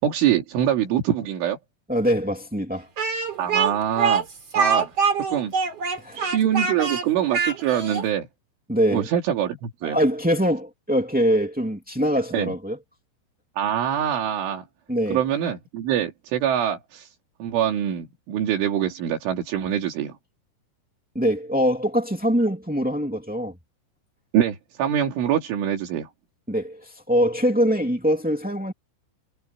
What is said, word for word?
혹시 정답이 노트북인가요? 아, 네, 맞습니다. 아, 아, 조금 쉬운 줄 알고 금방 맞출 줄 알았는데, 뭐 네. 살짝 어려웠어요. 아, 계속 이렇게 좀 네. 지나가시더라고요. 아, 아, 아. 네. 그러면은 이제 제가 한번 문제 내보겠습니다. 저한테 질문해 주세요. 네. 어, 똑같이 사무용품으로 하는 거죠. 네, 사무용품으로 질문해 주세요. 네. 어, 최근에 이것을 사용한